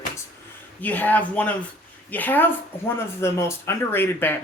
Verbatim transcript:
things. You have one of you have one of the most underrated Batman